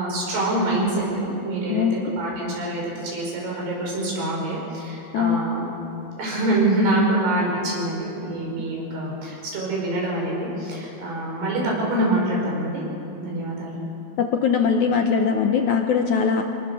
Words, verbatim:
Strong mindset మీరేదైతే ఇప్పుడు okay. పాటించారో, ఏదైతే చేశారో హండ్రెడ్ పర్సెంట్ స్ట్రాంగే. హ్మ్. ఆహ్, నాకు కూడా బా అనిపించిందండి. ఈ మీ యొక్క స్టోరీ వినడం అనేది. ఆహ్, మళ్ళీ తప్పకుండా మాట్లాడదామండి. ధన్యవాదాలు. తప్పకుండా మళ్ళీ మాట్లాడదామండి. నాకు కూడా చాలా